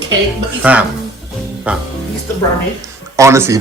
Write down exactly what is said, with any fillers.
cake, but it's, um, huh. It's the brownie. Honestly,